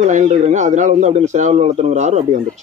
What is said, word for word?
லைன்ல இருக்குங்க. அதனால வந்து அப்படியே சேவல் வளர்த்தணுங்கிற ஆர்வம் அப்படி வந்துருச்சு.